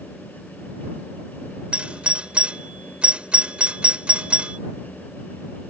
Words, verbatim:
(no speech)